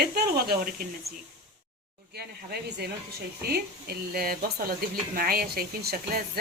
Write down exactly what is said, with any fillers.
واجي النتيجه. ورجعنا يا حبايبي زي ما انتم شايفين البصله دبلت معايا، شايفين شكلها ازاي.